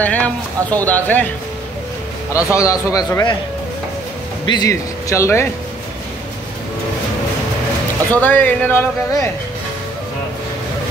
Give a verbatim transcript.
हैं हम अशोकदास है और अशोकदास सुबह सुबह बिजी चल रहे। अशोकदास इंडियन वालों कह रहे